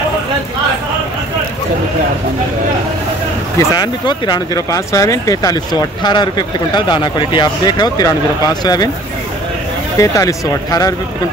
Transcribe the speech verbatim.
किसान मित्रों तिरानवे जीरो पाँच सोयाबीन पैंतालीस सौ अट्ठारह रुपये प्रति कुंटल। दाना क्वालिटी आप देख रहे हो तिरानवे जीरो पाँच सोयाबीन पैंतालीस सौ अट्ठारह रुपये प्रति कुंटल।